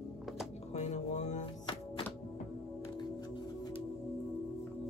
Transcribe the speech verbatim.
Queen of Wands.